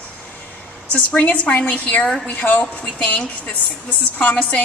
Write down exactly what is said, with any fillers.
So spring is finally here, we hope, we think. This, this is promising.